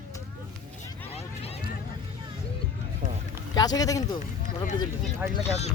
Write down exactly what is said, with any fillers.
cash হয়ে গেছে কিন্তু